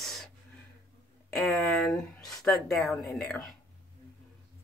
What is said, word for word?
and stuck down in there.